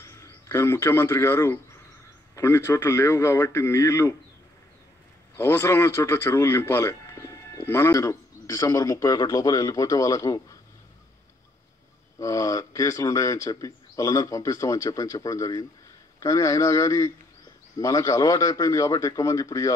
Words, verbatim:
కానీ ముఖ్యమంత్రి గారు కొన్ని చోట్ల లేవు కాబట్టి నీళ్లు అవసరమైన చోట్ల చెరువులు నింపాలి. మనం డిసెంబర్ ముప్పై ఒకటి లోపల వెళ్ళిపోతే వాళ్ళకు కేసులు ఉన్నాయని చెప్పి వాళ్ళందరూ పంపిస్తామని చెప్పని చెప్పడం జరిగింది. కానీ అయినా కానీ మనకు అలవాటు అయిపోయింది కాబట్టి ఎక్కువ మంది ఇప్పుడు